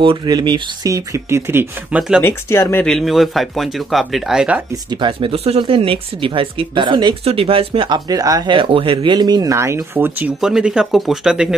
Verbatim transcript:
और Realme C fifty three, मतलब next year में Realme O S five point zero का अपडेट आएगा इस डिवाइस में। दोस्तों चलते हैं नेक्स्ट डिवाइस की। दोस्तों नेक्स्ट जो डिवाइस में अपडेट आया है वो है Realme नाइन फोर जी। ऊपर में देखिए आपको पोस्टर देखने